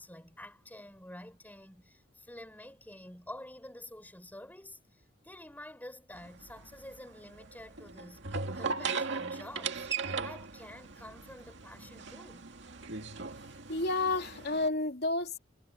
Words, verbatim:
like acting, writing, filmmaking, or even the social service, they remind us that success isn't limited to these conventional jobs and can come from the passion too. Great stuff. Yeah, and those